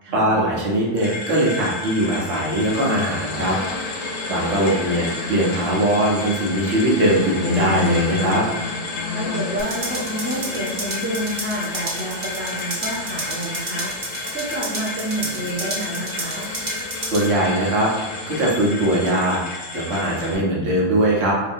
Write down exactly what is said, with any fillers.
ปลาหลายชนิดเนี่ยก็เลยขาดที่อยู่อาศัยแล้วก็อาหารครับบางกะโหลกเนี่ยเปลี่ยนถาวรเป็นสิ่งมีชีวิตเดิมอยู่ไม่ได้เลยนะครับถ้าเกิดว่าจะทำให้เกิดสมดุลค่ะแบบยาสกัดของแก้ขาวนะคะจะกลับมาเป็นเหมือนเดิมได้ไหมนะคะส่วนใหญ่นะครับก็จะฟื้นตัวยากแต่ว่าอาจจะไม่เหมือนเดิมด้วยครับ